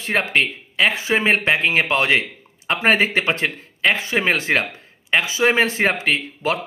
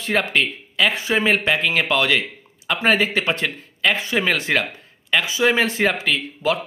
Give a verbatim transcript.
সিরাপটি একশো M L প্যাকিংয়ে পাওয়া যায়। আপনারা দেখতে পাচ্ছেন একশো এম এল সিরাপ। একশো এম এল সিরাপটি